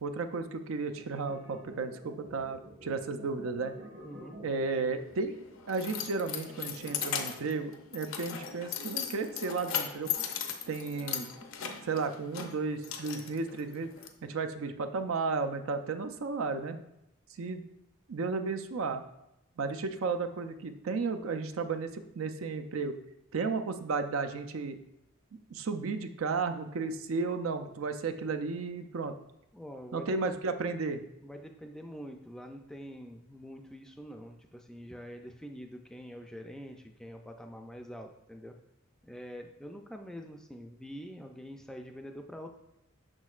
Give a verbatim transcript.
Outra coisa que eu queria tirar para pegar, desculpa, tá, tirar essas dúvidas, né? Uhum. É, tem, a gente geralmente, quando a gente entra no emprego, é porque a gente pensa que vai crescer lá dentro, entendeu? Tem, sei lá, com um, dois, dois meses, três meses, a gente vai subir de patamar, aumentar até nosso salário, né? Se Deus abençoar. Mas deixa eu te falar da coisa aqui. Tem, a gente trabalha nesse, nesse emprego, tem uma possibilidade da gente subir de cargo, crescer ou não? Tu vai ser aquilo ali e pronto. Oh, não tem mais o que aprender. Vai depender muito. Lá não tem muito isso não. Tipo assim, já é definido quem é o gerente, quem é o patamar mais alto, entendeu? É, eu nunca mesmo assim vi alguém sair de vendedor para outro